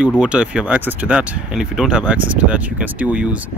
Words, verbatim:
Water if you have access to that, and if you don't have access to that, you can still use